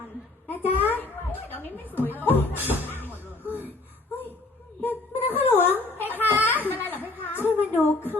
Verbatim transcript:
นะจ๊ะเดี๋ยวนี้ไม่สวยหรอกหมดเลยเฮ้ยไม่ได้ข้าหลวงเพคะอะไรเหรอเพคะช่วยมาดูค่ะ